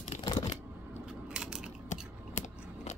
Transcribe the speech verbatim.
(no speech)